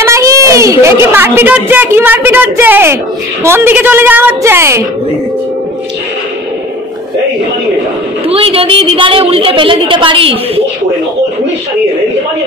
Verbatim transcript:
কি মারপিট হচ্ছে কি মারপিট হচ্ছে কোন দিকে চলে যাওয়া হচ্ছে তুই যদি দিদারে উল্টে ফেলে দিতে পারিস